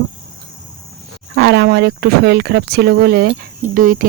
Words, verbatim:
আর আমার একটু শরীর খারাপ ছিল বলে দুই তিন